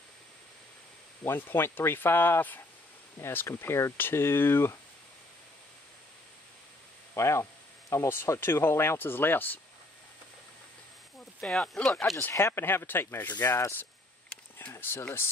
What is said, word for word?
one point three five as compared to, wow, almost two whole ounces less. What about, look, I just happen to have a tape measure, guys. So let's